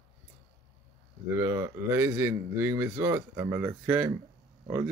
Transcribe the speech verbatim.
They were lazy in doing mitzvot, Amalekim, all